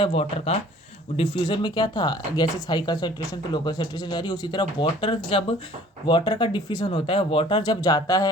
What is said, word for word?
Water का, diffusion में क्या था, गैसेस हाई कंसंट्रेशन तो लो कंसंट्रेशन जा रही है। उसी तरह वाटर जब वाटर का डिफ्यूजन होता है, वाटर जब जाता है